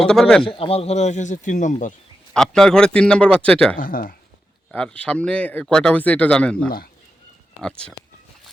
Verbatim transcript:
বলতে পারবেন? আমার ঘরে হয়েছে তিন নম্বর। আপনার ঘরে তিন নম্বর বাচ্চা এটা? হ্যাঁ। আর সামনে কয়টা হয়েছে এটা জানেন না? আচ্ছা।